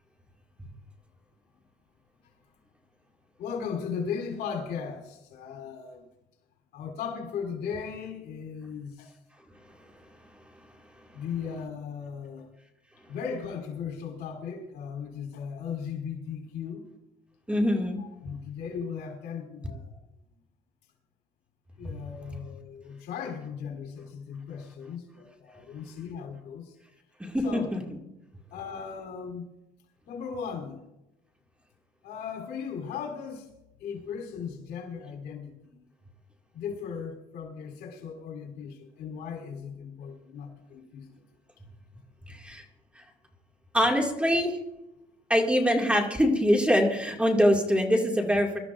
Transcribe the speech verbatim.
Welcome to the daily podcast. Uh, our topic for today is the uh, very controversial topic, uh, which is uh, L G B T Q. Mm-hmm. And today we will have ten uh, uh, trying to be gender sensitive questions, but uh, we'll see how it goes. So, um, number one, uh, for you, how does a person's gender identity differ from their sexual orientation, and why is it important not to confuse the two? Honestly, I even have confusion on those two, and this is a very